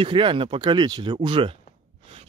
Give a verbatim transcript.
Их реально покалечили уже.